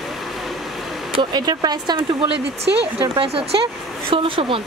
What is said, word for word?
তো এটার প্রাইসটা আমি একটু বলে দিচ্ছি, এটার প্রাইস হচ্ছে ষোলোশো পঞ্চাশ।